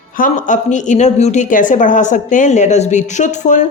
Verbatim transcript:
हम अपनी inner beauty कैसे बढ़ा सकते हैं? Let us be truthful,